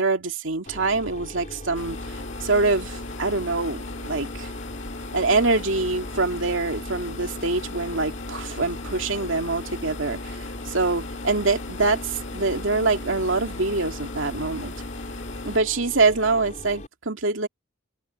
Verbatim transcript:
at the same time. It was like some sort of, I don't know, like an energy from there, from the stage, when like poof, and pushing them all together. So, and that that's the, there are like a lot of videos of that moment. But she says no, it's like completely